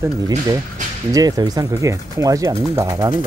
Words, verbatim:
일인데 이제 더 이상 그게 통하지 않는다라는